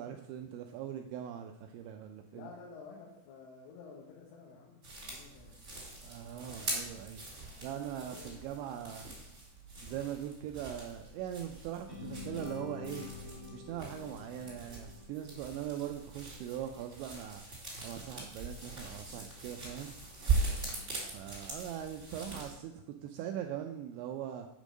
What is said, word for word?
عرفت انت ده في اول الجامعه ولا في اخيرها ولا في لا لا ده وانا في اولى ولا ثانيه ثانوي يا عم. اه ايوه ايوه. لا انا في الجامعه زي ما تقول كده يعني بصراحه كنت فاكرها اللي هو ايه مش ناوي على حاجه معينه يعني. في ناس بتبقى ناويه برضه تخش اللي هو خلاص بقى انا انا صاحب بنات مثلا او صاحب كده فاهم. فانا يعني بصراحه حسيت كنت في ساعتها كمان اللي هو